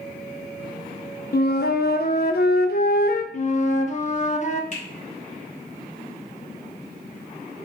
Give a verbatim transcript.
(no speech)